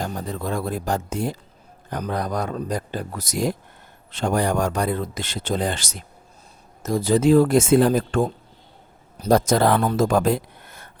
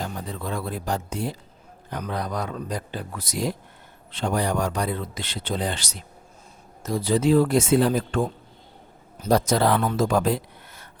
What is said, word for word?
আমাদের ঘোরাঘুরি বাদ দিয়ে আমরা আবার ব্যাগটা গুছিয়ে সবাই আবার বাড়ির উদ্দেশ্যে চলে আসছি। তো যদিও গেছিলাম একটু বাচ্চারা আনন্দ পাবে,